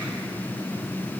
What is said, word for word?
(no speech)